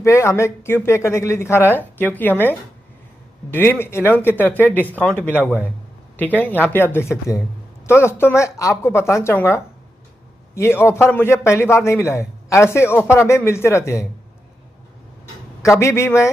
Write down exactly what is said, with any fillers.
पे हमें क्यों पे करने के लिए दिखा रहा है, क्योंकि हमें ड्रीम इलेवन की तरफ से डिस्काउंट मिला हुआ है। ठीक है, यहाँ पे आप देख सकते हैं। तो दोस्तों मैं आपको बताना चाहूँगा ये ऑफ़र मुझे पहली बार नहीं मिला है, ऐसे ऑफ़र हमें मिलते रहते हैं। कभी भी मैं